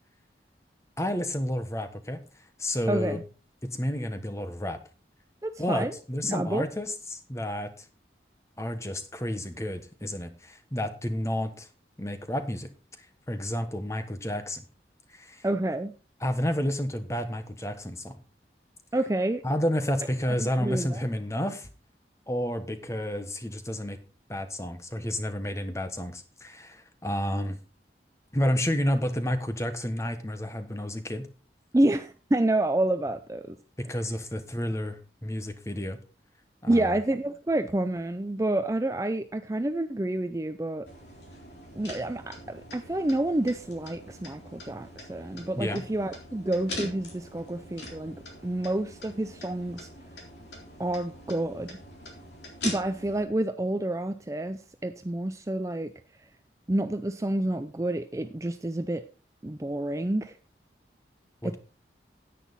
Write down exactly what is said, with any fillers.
I listen a lot of rap, okay? So Okay, it's mainly gonna be a lot of rap. that's fine. But there's some Gabo. artists that are just crazy good, isn't it? That do not make rap music. For example, Michael Jackson. Okay, I've never listened to a bad Michael Jackson song. okay. I don't know if that's I because I don't agree with listen to that. him enough or because he just doesn't make bad songs or he's never made any bad songs. Um, but I'm sure you know about the Michael Jackson nightmares I had when I was a kid Yeah, I know all about those. because of the Thriller music video. Yeah, I Um, think that's quite common, but I don't. I I kind of agree with you, but I, mean, I, I feel like no one dislikes Michael Jackson, but like yeah, if you actually go through his discography, like most of his songs are good. But I feel like with older artists, it's more so like not that the song's not good, it, it just is a bit boring. It what